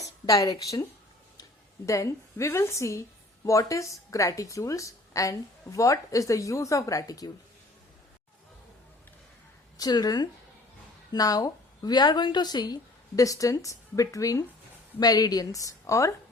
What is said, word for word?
direction. Then we will see what is graticules and what is the use of graticule. Children, now we are going to see distance between meridians or